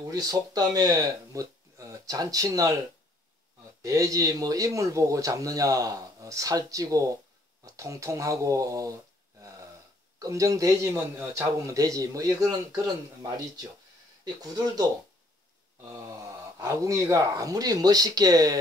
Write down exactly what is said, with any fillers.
우리 속담에 뭐 어, 잔칫날 어, 돼지 뭐 인물 보고 잡느냐, 어, 살찌고 어, 통통하고 어, 어, 검정 돼지만 어, 잡으면 되지, 뭐 이 그런 그런 말이 있죠. 이 구들도 어, 아궁이가 아무리 멋있게